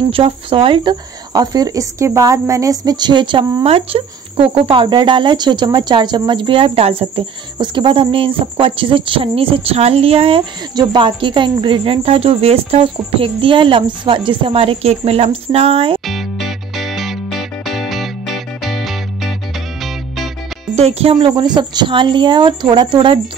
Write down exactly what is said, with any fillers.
Pinch of salt और फिर इसके बाद मैंने इसमें छः चम्मच कोको पाउडर डाला है, छः चम्मच चार चम्मच भी आप डाल सकते हैं। उसके बाद हमने इन सबको अच्छे से छन्नी से छान लिया है। जो बाकी का इंग्रेडिएंट था, जो वेस्ट था, उसको फेंक दिया है लम्स, जिससे हमारे केक में लम्स ना आए। देखिए हम लोगों ने सब छान लिया है और थोड़ा थोड़ा